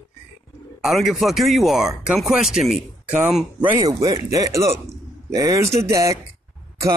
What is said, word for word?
I don't give a fuck who you are. Come question me. Come right here. There, look, there's the deck.